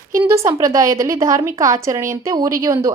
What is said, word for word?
ಹಿಂದೂ ಸಂಪ್ರದಾಯದಲ್ಲಿ ಧಾರ್ಮಿಕ ಆಚರಣೆಯಂತೆ ಊರಿಗೆ ಒಂದು